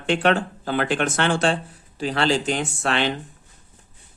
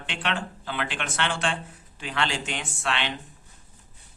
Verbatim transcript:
एकड़, लंबा टेकड़ साइन होता है, तो यहाँ लेते हैं साइन